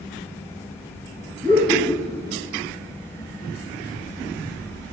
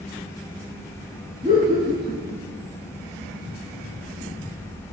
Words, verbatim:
(no speech)